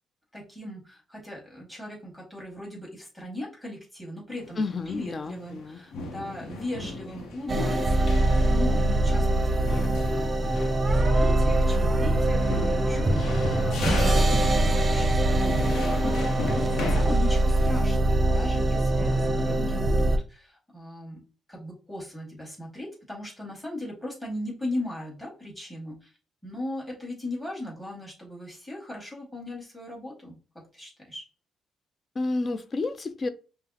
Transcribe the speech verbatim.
Таким, хотя, э, человеком, который вроде бы и в стороне от коллектива, но при этом Мгм. Да, приветливым, понимаю. да, вежливым, улыбается, ну, участвует в каких-то событиях, чаепитиях или еще каких-то сообществах. Вот. В целом ничего страшного, даже если сотрудники будут, ам, как бы косо на тебя смотреть, потому что на самом деле просто они не понимают, да, причину. Но это ведь и не важно. Главное, чтобы вы все хорошо выполняли свою работу. Как ты считаешь? М, ну, в принципе